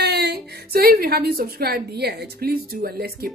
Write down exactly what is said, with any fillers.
So if you haven't subscribed yet, please do, and let's keep